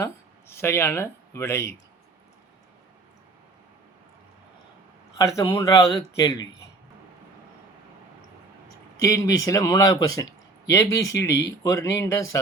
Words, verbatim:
சரியான விடை. அடுத்த மூன்றாவது கேள்வி, டிஎன்பிசியில் மூணாவது கொஸ்டின். ஏபிசிடி ஒரு நீண்ட